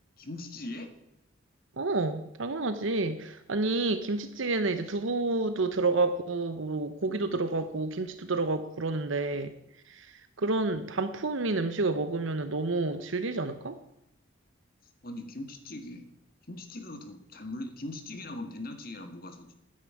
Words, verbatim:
김치찌개? 어, 당연하지. 아니, 김치찌개는 이제 두부도 들어가고, 뭐 고기도 들어가고, 김치도 들어가고 그러는데, 그런 단품인 음식을 먹으면 너무 질리지 않을까? 아니 김치찌개. 김치찌개가 더 잘 물리. 김치찌개랑 그럼 된장찌개랑 뭐가 좋지?